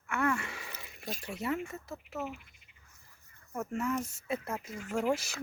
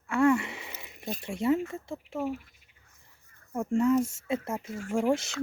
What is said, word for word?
А для троянди, тобто одна з етапів вирощування.